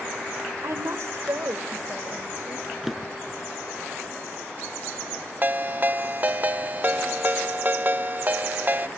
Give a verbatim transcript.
"I must go," he said earnestly.